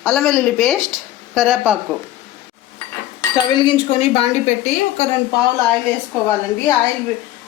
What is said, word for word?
అల్లం వెల్లుల్లి పేస్ట్, కరివేపాకు. స్టవ్ వెలిగించుకొని బాండి పెట్టి ఒక రెండు పావులు ఆయిల్ వేసుకోవాలండి. ఆయిల్